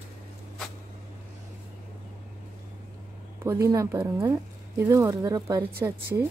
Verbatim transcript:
புதினா பாருங்கள், இதுவும் ஒரு தடவை பறிச்சாச்சு.